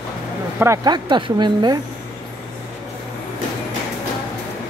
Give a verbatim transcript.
Pra cá que tá chovendo mesmo.